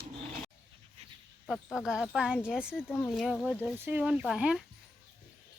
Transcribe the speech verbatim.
પપ્પા ગાય પાસે જશે તો હું એવો દોરશું ને પાસે